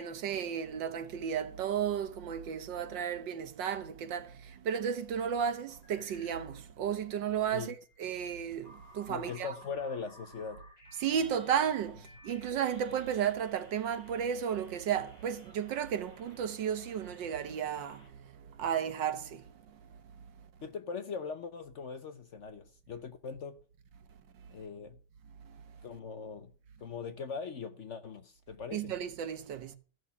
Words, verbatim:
no sé, la tranquilidad todos, como de que eso va a traer bienestar, no sé qué tal. Pero entonces si tú no lo haces, te exiliamos. O si tú no lo haces, Sí, eh, tu como que familia... estás fuera de la sociedad. Sí, total. Incluso la gente puede empezar a tratarte mal por eso o lo que sea. Pues yo creo que en un punto sí o sí uno llegaría a dejarse. ¿Qué te parece si hablamos como de esos escenarios? Yo te cuento eh, como, como de qué va y opinamos. ¿Te Listo, parece? listo, listo, listo.